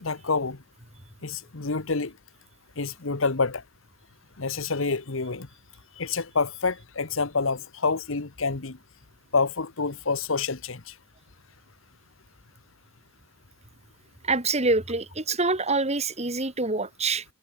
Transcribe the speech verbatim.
The cow is brutally is brutal but necessary viewing. It's a perfect example of how film can be powerful tool for social change. Absolutely. It's not always easy to watch.